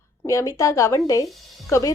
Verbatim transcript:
मी Amita Gawande, Kabir